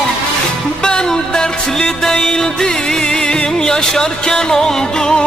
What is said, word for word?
Ben dertli değildim, yaşarken oldum.